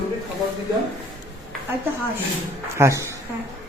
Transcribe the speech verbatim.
খাবার দিলাম একটা হাঁস হাঁস হ্যাঁ